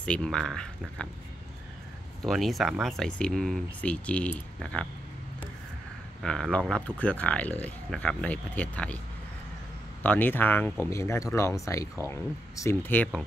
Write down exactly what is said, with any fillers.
ซิมมานะครับตัวนี้สามารถใส่ซิม โฟร์จี นะครับรองรับทุกเครือข่ายเลยนะครับในประเทศไทยตอนนี้ทางผมเองได้ทดลองใส่ของซิมเทพของ